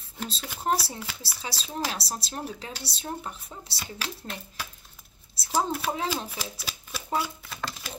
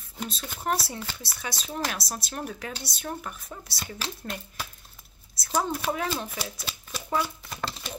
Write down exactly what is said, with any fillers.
une souffrance et une frustration et un sentiment de perdition parfois, parce que vous dites, mais c'est quoi mon problème en fait? Pourquoi?